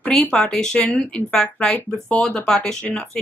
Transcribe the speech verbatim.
pre-partition, in fact right before the partition of